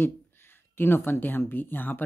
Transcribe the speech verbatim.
तीनों फंदे हम भी यहाँ पर